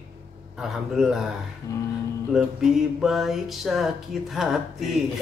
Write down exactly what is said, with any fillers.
Alhamdulillah. Hmm. Lebih baik sakit hati